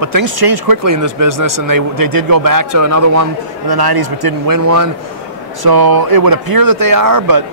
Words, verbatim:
But things changed quickly in this business, and they they did go back to another one in the nineties, but didn't win one. So it would appear that they are, but